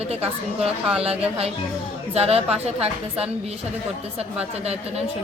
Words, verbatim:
কাজ করে খাওয়া লাগে ভাই। যারা পাশে থাকতে চান, বিয়ে শাদী করতে চান, বাচ্চা দায়িত্ব নেন,